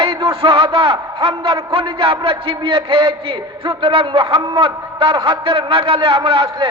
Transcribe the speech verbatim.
শাহাদা হামদার কলিজা আমরা চিবিয়ে খেয়েছি। সুতরাং মুহাম্মদ তার হাতের নাগালে আমরা আসলে